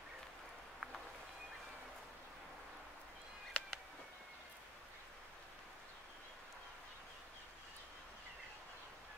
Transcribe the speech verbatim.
(no speech)